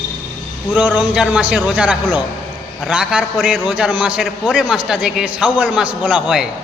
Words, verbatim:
পুরো রমজান মাসে রোজা রাখলো, রাখার পরে রোজার মাসের পরে মাসটা যেকে শাওয়াল মাস বলা হয়।